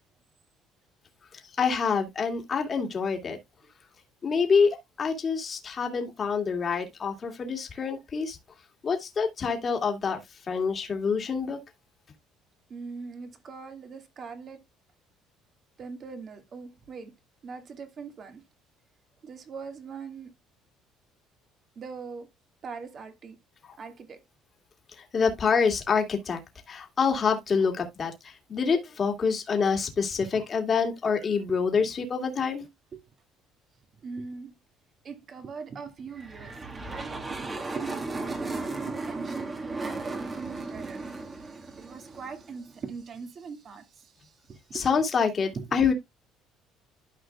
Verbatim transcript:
I have, and I've enjoyed it. Maybe I just haven't found the right author for this current piece. What's the title of that French Revolution book? Mm, it's called The Scarlet Pimpernel. Oh, wait, that's a different one. This was one, the Paris arti- architect. The Paris Architect. I'll have to look up that. Did it focus on a specific event or a broader sweep of a time? Mm, it covered a few years, including the French Terror. It was quite in- intensive in parts. Sounds like it. I